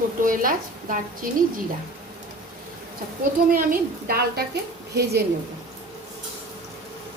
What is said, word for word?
ছোটো এলাচ, দারচিনি, জিরা। আচ্ছা, প্রথমে আমি ডালটাকে ভেজে নেব।